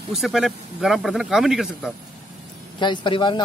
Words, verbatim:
उससे पहले ग्राम प्रधान काम ही नहीं कर सकता। क्या इस परिवार ने